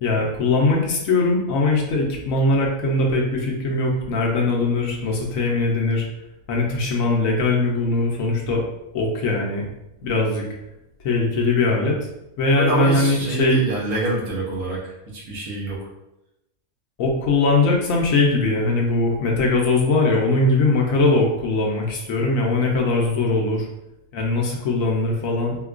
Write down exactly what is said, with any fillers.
Ya kullanmak istiyorum ama işte ekipmanlar hakkında pek bir fikrim yok. Nereden alınır, nasıl temin edilir? Hani taşımam legal mi bunu? Sonuçta ok yani birazcık tehlikeli bir alet. Öyle Veya ama ben hiç hani şey değil şey yani, legal bir terek olarak hiçbir şey yok. ok kullanacaksam şey gibi ya hani bu metagazoz var ya onun gibi makaralı ok kullanmak istiyorum ya o ne kadar zor olur. Yani nasıl kullanılır falan.